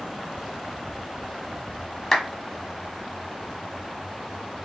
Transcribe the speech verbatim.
(no speech)